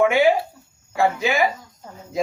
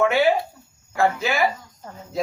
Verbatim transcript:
পরে কার্যে